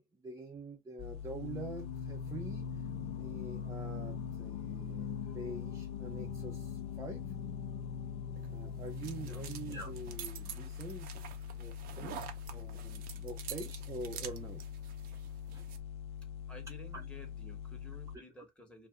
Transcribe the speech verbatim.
the game uh, download uh, free uh, at uh, page Nexus five. Uh, are you going to listen of, of page or, or no? I didn't get you. Could you repeat that because I didn't